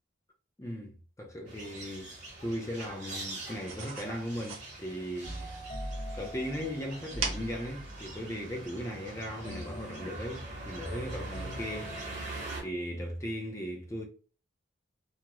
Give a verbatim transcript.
Ừm, thật sự thì tui sẽ làm cái này với khả năng của mình. Thì đầu tiên ấy, nhắm xác định kinh doanh ấy, thì bởi vì cái chuỗi này á, rau mình vẫn hoạt động được ấy, mình đổi cái đầu này kia. Thì đầu tiên thì tui